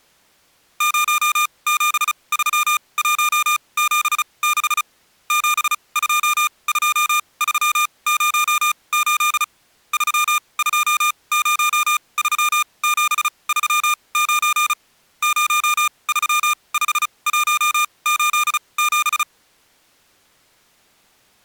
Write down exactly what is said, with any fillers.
(no speech)